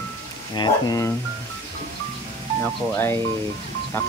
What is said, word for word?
At um, ako ay